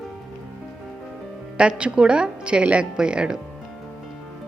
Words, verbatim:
Touch కూడా చేయలేకపోయాడు.